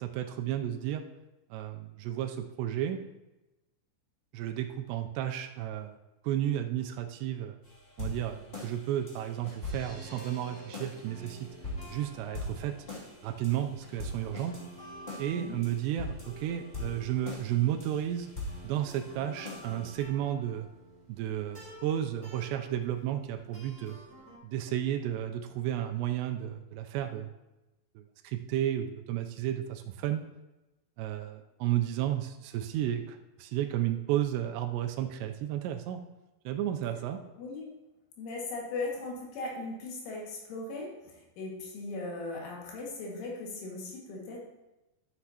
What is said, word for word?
ça peut être bien de se dire, euh, je vois ce projet, je le découpe en tâches euh, connues, administratives, on va dire, que je peux par exemple faire sans vraiment réfléchir, qui nécessitent juste à être faites rapidement parce qu'elles sont urgentes, et me dire, ok, euh, je me, je m'autorise dans cette tâche un segment de, de pause, recherche, développement qui a pour but de, d'essayer de, de trouver un moyen de, de la faire, de, de scripter ou d'automatiser de façon fun, euh, en me disant ceci est considéré comme une pause arborescente créative. Intéressant, j'avais pas pensé à ça. Oui, mais ça peut être en tout cas une piste à explorer. Et puis euh, après, c'est vrai que c'est aussi peut-être